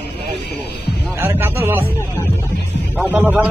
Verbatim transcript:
কাতল মাছ